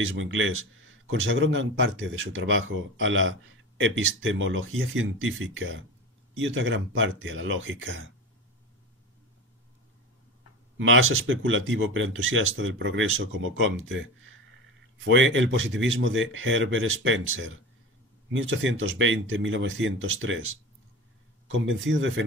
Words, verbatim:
inglés consagró gran parte de su trabajo a la epistemología científica y otra gran parte a la lógica. Más especulativo pero entusiasta del progreso como Comte fue el positivismo de Herbert Spencer, mil ochocientos veinte a mil novecientos tres, convencido de